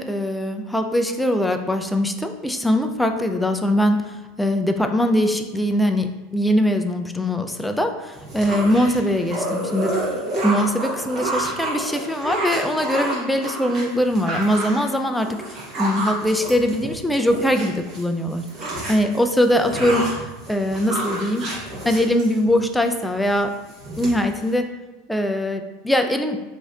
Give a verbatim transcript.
Eee, halkla ilişkiler olarak başlamıştım. İş tanımım farklıydı. Daha sonra ben, eee, departman değişikliğine, hani, yeni mezun olmuştum o sırada. Eee, muhasebeye geçtim. Şimdi muhasebe kısmında çalışırken bir şefim var ve ona göre bir belli sorumluluklarım var ama zaman zaman artık, ımm, halkla ilişkileri de bildiğim için beni joker gibi de kullanıyorlar. Hani, o sırada atıyorum, eee, nasıl diyeyim, hani, elim bir boştaysa veya nihayetinde, eee, ya elim